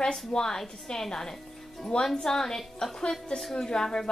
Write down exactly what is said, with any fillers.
Press Y to stand on it. Once on it, equip the screwdriver by